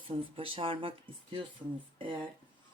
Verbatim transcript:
başarmak istiyorsanız eğer